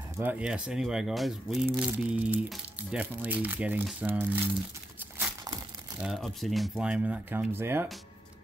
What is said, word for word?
But yes, anyway guys, we will be definitely getting some uh, Obsidian Flame when that comes out.